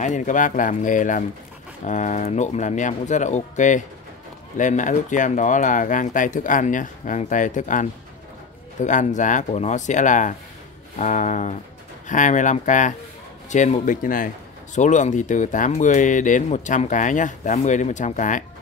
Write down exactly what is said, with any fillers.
Nên các bác làm nghề làm à, nộm làm nem cũng rất là ok. Lên mã giúp cho em đó là gang tay thức ăn nhé. Gang tay thức ăn. Thức ăn giá của nó sẽ là à, hai mươi lăm k trên một bịch như này. Số lượng thì từ tám mươi đến một trăm cái nhé. tám mươi đến một trăm cái.